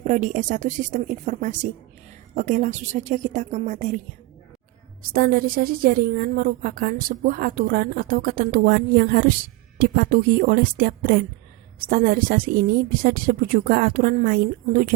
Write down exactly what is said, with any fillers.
Prodi S satu Sistem Informasi. Oke, langsung saja kita ke materinya. Standarisasi jaringan merupakan sebuah aturan atau ketentuan yang harus dipatuhi oleh setiap brand. Standarisasi ini bisa disebut juga aturan main untuk